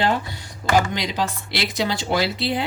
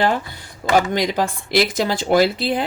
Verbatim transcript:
तो अब मेरे पास एक चम्मच ऑयल की है